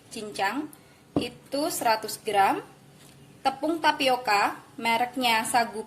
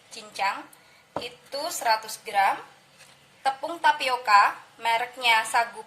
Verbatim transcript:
cincang itu seratus gram, tepung tapioka mereknya Sagu